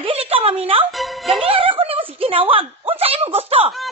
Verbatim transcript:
Dili ka maminaw? Ganihara ko nimo si tinawag. Unsa imong gusto?